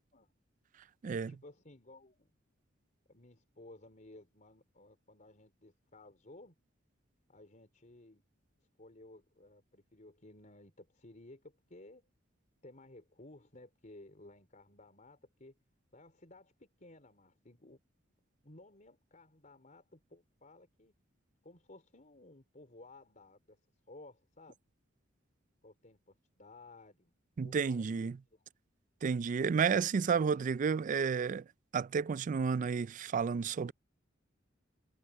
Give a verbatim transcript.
Ah, e É, tipo assim, igual a minha esposa mesmo, mano, ó, quando a gente se casou, a gente escolheu, eh, preferiu aqui na Itapecerica porque tem mais recursos, né? Porque lá em Carmo da Mata, porque lá é uma cidade pequena, Márcio. E O, o nome mesmo, Carmo da Mata, o povo fala que como se fosse um povoado da- dessas roças, sabe? Igual tem em Fortidade, tudo mais entendi, mesmo. entendi. Mas assim, sabe, Rodrigo, eu, é, até continuando aí falando sobre